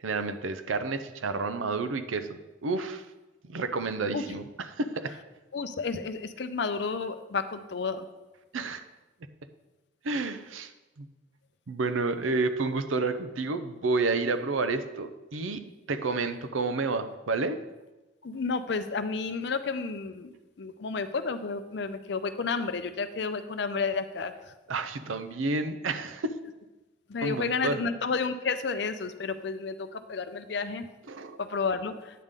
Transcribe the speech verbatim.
Generalmente es carne, chicharrón maduro y queso. Uf, recomendadísimo. Uf, Uf es, es, es que el maduro va con todo. Bueno, eh, fue un gusto hablar contigo. Voy a ir a probar esto y te comento cómo me va, ¿vale? No, pues a mí lo que como me fue, me, me quedo fue con hambre. Yo ya quedo fue con hambre de acá. Ah, yo también. Me dio ganas de un antojo de un queso de esos, pero pues me toca pegarme el viaje para probarlo.